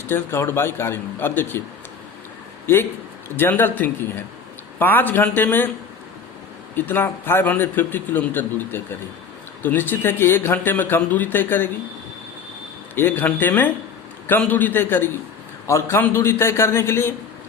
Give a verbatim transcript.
Distance covered by car in. अब देखिए एक जनरल थिंकिंग है, पाँच घंटे में इतना पाँच सौ पचास किलोमीटर दूरी तय करेगी, तो निश्चित है कि एक घंटे में कम दूरी तय करेगी, एक घंटे में कम दूरी तय करेगी। और कम दूरी तय करने के लिए